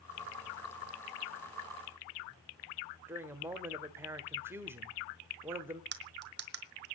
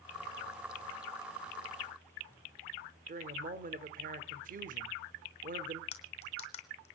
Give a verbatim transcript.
During a moment of apparent confusion, one of them